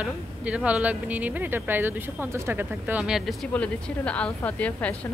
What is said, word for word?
যেটা ভালো লাগবে নিয়ে নেবেন। এটার প্রাইস দুশো পঞ্চাশ টাকা থাকতেও আমি অ্যাড্রেসটি বলে দিচ্ছি। এটা হলো আল ফাতিহা ফ্যাশন